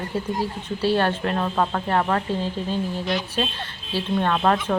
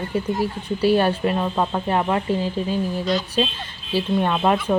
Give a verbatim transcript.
কালকে থেকে কিছুতেই আসবে না, ওর পাপাকে আবার টেনে টেনে নিয়ে যাচ্ছে যে তুমি আবার চলো।